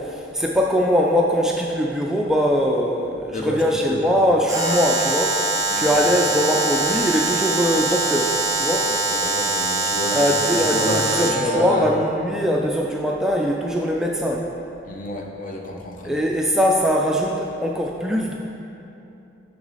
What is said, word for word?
C'est pas comme moi. Moi, quand je quitte le bureau, bah, je reviens chez moi, je suis moi, tu vois. Je suis à l'aise dans ma peau. Lui, il est toujours euh, docteur, tu vois. À dix heures du soir, à minuit, à deux heures du matin, il est toujours le médecin. Ouais, ouais, je comprends. Et, et ça, ça rajoute encore plus